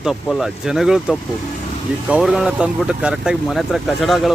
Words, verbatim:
ತಪ್ಪಲ್ಲ, ಜನಗಳು ತಪ್ಪು. ಈ ಕವರ್ಗಳನ್ನ ತಂದ್ಬಿಟ್ಟು ಕರೆಕ್ಟಾಗಿ ಮನೆ ಹತ್ರ ಕಚಡಗಳು